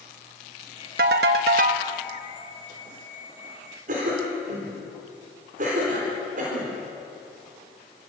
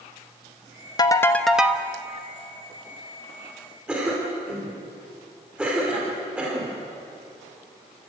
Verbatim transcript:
(no speech)